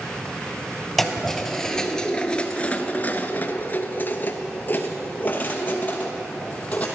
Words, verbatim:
(no speech)